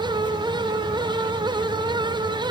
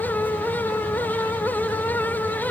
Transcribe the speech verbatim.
(no speech)